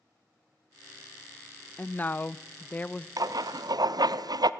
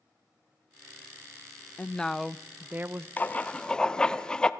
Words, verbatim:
And now there was